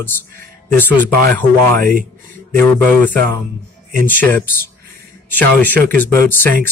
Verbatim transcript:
This was by Hawaii. They were both um, in ships. Charlie shook his boat, sank